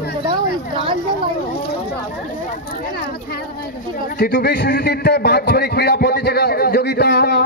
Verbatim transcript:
তিতুবী শিশু তীর্থে বাৎসরিক ক্রীড়া প্রতিযোগিতা